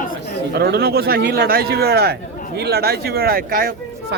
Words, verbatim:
रडू नकोस, ही लढायची वेळ आहे, ही लढायची वेळ आहे. काय